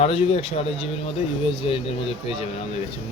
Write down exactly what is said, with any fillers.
আরো জিবি একশো আঠাশ জিবির মধ্যে ইউএস ভ্যারিয়েন্টের মধ্যে পেয়ে যাবেন আমাদের কাছে।